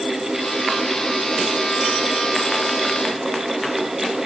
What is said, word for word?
(no speech)